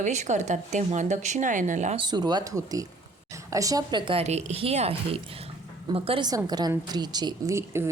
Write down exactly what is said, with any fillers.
प्रवेश करतात तेव्हा दक्षिणायनाला सुरुवात होते. अशा प्रकारे ही आहे मकर संक्रांतीचे वि